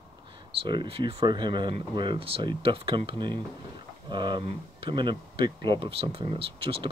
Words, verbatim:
So if you throw him in with, say, Duff Company, um, put him in a big blob of something that's just